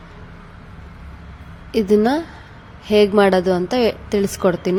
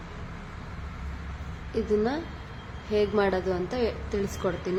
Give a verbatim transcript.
ಇದನ್ನ ಹೇಗೆ ಮಾಡೋದು ಅಂತ ತಿಳಿಸ್ಕೊಡ್ತೀನಿ.